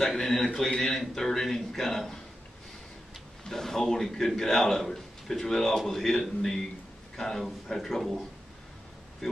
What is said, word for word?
second inning, a clean inning, third inning, kind of done the hole and he couldn't get out of it. Pitcher led off with a hit and he kind of had trouble